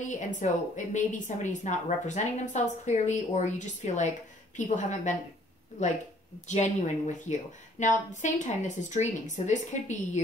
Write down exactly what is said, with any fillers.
And so it may be somebody's not representing themselves clearly, or you just feel like people haven't been like genuine with you. Now, at the same time, this is dreaming. So this could be you